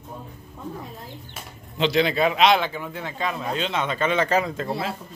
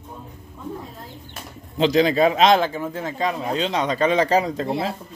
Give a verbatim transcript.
¿Cómo es ahí? No tiene carne. Ah, la que no tiene carne. Ayúdame a sacarle la carne y te comes.